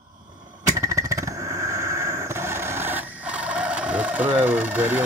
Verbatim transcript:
Let's try it, Daddy.